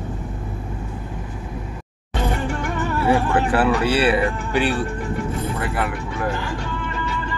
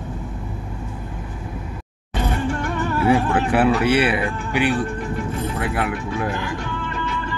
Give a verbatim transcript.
இது கொடைக்கானலுடைய பிரிவு. கொடைக்கானலுக்குள்ள